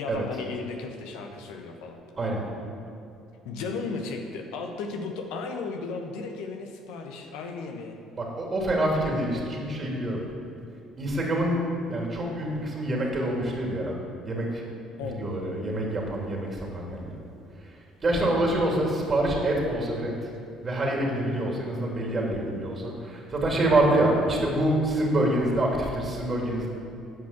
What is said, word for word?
Evet. Hani elinde köfte şarkı söylüyor falan. Aynen. Canın mı çekti? Alttaki buton aynı uygulama direkt evine sipariş. Aynı yemeği. Bak o, o fena fikir değil işte. Çünkü şey biliyorum. Instagram'ın yani çok büyük bir kısmı yemekten olmuş değil mi ya? Yemek videoları, yemek yapan, yemek satan yani. Gerçekten orada şey olsa, sipariş et olsa direkt ve her yere gidebiliyor olsa, en azından belli yerlere gidebiliyor olsa. Zaten şey vardı ya, işte bu sizin bölgenizde aktiftir, sizin bölgenizde